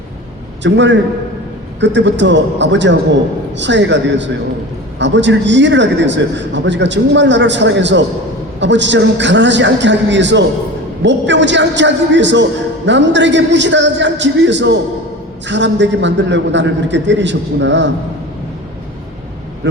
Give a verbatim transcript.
정말 그때부터 아버지하고 화해가 되었어요. 아버지를 이해를 하게 되었어요. 아버지가 정말 나를 사랑해서 아버지처럼 가난하지 않게 하기 위해서, 못 배우지 않게 하기 위해서, 남들에게 무시당하지 않기 위해서 사람 되게 만들려고 나를 그렇게 때리셨구나.